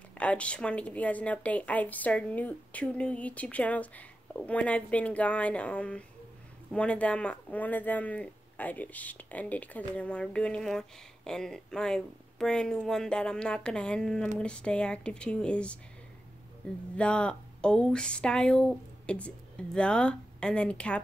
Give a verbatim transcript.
I just wanted to give you guys an update. I've started new two new YouTube channels. When I've been gone, um, one of them, one of them, I just ended because I didn't want to do anymore. And my brand new one that I'm not gonna end and I'm gonna stay active to is the O Style. It's the and then cap.